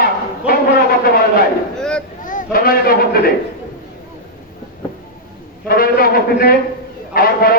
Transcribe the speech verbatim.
সম্পূর্ণ করতে পারা যায়। সম্মানিত উপস্থিতি সম্মানিত উপস্থিতি আমার